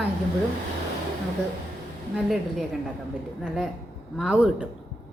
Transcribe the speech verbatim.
വാങ്ങിക്കുമ്പോഴും നമുക്ക് നല്ല ഇഡ്ഡലിയൊക്കെ ഉണ്ടാക്കാൻ പറ്റും, നല്ല മാവ് കിട്ടും.